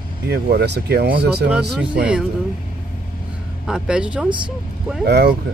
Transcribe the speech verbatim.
E agora? Essa aqui é onze, essa é onze e cinquenta. Ah, pede de onze e cinquenta. Ah, ok.